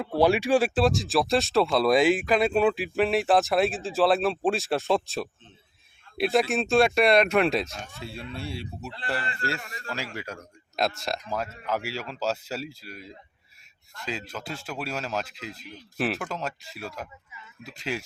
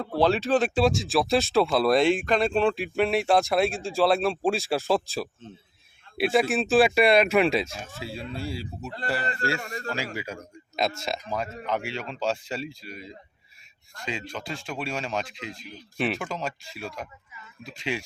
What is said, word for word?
কোয়ালিটিও দেখতে পাচ্ছি যথেষ্ট ভালো, এইখানে কোনো ট্রিটমেন্ট নেই, তাছাড়াই কিন্তু জল একদম পরিষ্কার স্বচ্ছ, এটা কিন্তু একটা অ্যাডভান্টেজ। সেই জন্যই এই পুকুরটার বেশ অনেক বেটার হবে। আচ্ছা, মাছ আগে যখন পাস চালিয়েছিল সে যথেষ্ট পরিমাণে মাছ খেয়েছিল, ছোট মাছ ছিল তার কিন্তু খেয়েছিল।